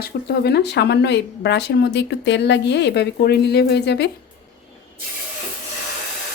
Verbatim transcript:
Brush করতে হবে না, সামান্য এই ব্রাশের মধ্যে একটু তেল লাগিয়ে এভাবে করে নিলে হয়ে যাবে।